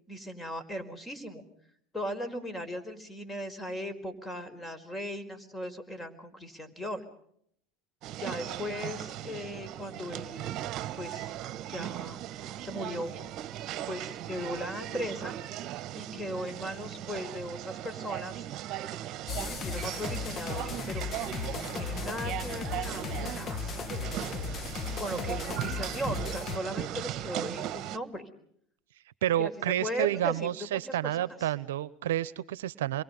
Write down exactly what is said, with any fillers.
diseñaba hermosísimo. Todas las luminarias del cine de esa época, las reinas, todo eso eran con Christian Dior. Ya después, eh, cuando él, pues, ya se murió, pues quedó la empresa y quedó en manos, pues, de otras personas, que eran otros diseñadores, pero no tienen nada que ver con la- con lo que hizo Christian Dior, o sea, solamente les quedó el el nombre. Y Pero así se ¿crees que, puede decir de digamos, se muchas están personas. adaptando? ¿Crees tú que se están adaptando